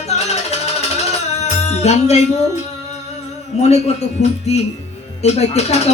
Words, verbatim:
গান গাইব মনে কত ফুর্তি এই বাড়িতে টাকা